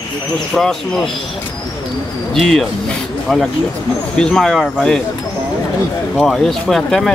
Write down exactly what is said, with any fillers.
Nos próximos dias, olha aqui, ó, fiz maior, vai. Ó, esse foi até melhor.